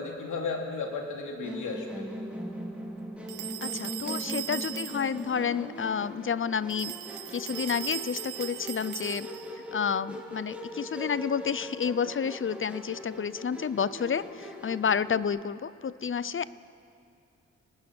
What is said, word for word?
যে কিভাবে আপনি ব্যাপারটা থেকে বেরিয়ে আসবেন? আচ্ছা, তো সেটা যদি হয় ধরেন আ যেমন আমি কিছুদিন আগে চেষ্টা করেছিলাম যে আ মানে কিছুদিন আগে বলতে এই বছরের শুরুতে আমি চেষ্টা করেছিলাম যে বছরে আমি বারো টা বই পড়ব। প্রতি মাসে